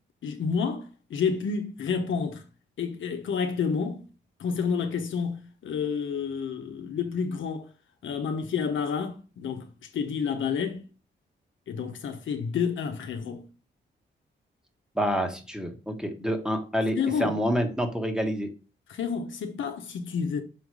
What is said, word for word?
moi, j'ai pu répondre et, et correctement concernant la question euh, le plus grand euh, mammifère marin. Donc, je t'ai dit la baleine. Et donc, ça fait deux un, frérot. Bah, si tu veux. Ok, deux un. Allez, et Frérot, faire moi maintenant pour égaliser. frérot, c'est pas si tu veux.